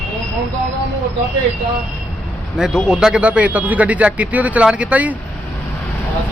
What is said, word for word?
ਹੁਣ ਤਾਂ ਉਹਨੂੰ ਉੱਦਾਂ ਭੇਜਤਾ। ਨਹੀਂ ਦੋ ਉੱਦਾਂ ਕਿੱਦਾਂ ਭੇਜਤਾ ਤੁਸੀਂ? ਗੱਡੀ ਚੈੱਕ ਕੀਤੀ, ਉਹਦੇ ਚਲਾਨ ਕੀਤਾ ਜੀ?